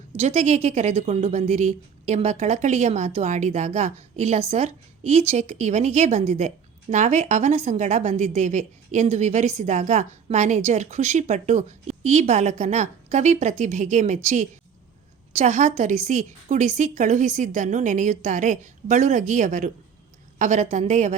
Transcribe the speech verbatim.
ಜೊತೆಗೇಕೆ ಕರೆದುಕೊಂಡು ಬಂದಿರಿ ಎಂಬ ಕಳಕಳಿಯ ಮಾತು ಆಡಿದಾಗ, ಇಲ್ಲ ಸರ್, ಈ ಚೆಕ್ ಇವನಿಗೇ ಬಂದಿದೆ, ನಾವೇ ಅವನ ಸಂಗಡ ಬಂದಿದ್ದೇವೆ ಎಂದು ವಿವರಿಸಿದಾಗ ಮ್ಯಾನೇಜರ್ ಖುಷಿಪಟ್ಟು ಈ ಬಾಲಕನ ಕವಿ ಪ್ರತಿಭೆಗೆ ಮೆಚ್ಚಿ ಚಹಾ ತರಿಸಿ ಕುಡಿಸಿ ಕಳುಹಿಸಿದ್ದನ್ನು ನೆನೆಯುತ್ತಾರೆ ಬಳುರಗಿಯವರು. ಅವರ ತಂದೆಯವರ